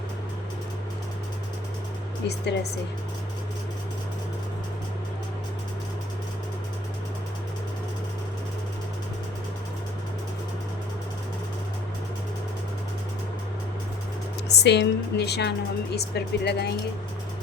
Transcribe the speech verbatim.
इस तरह से। सेम निशान हम इस पर भी लगाएंगे।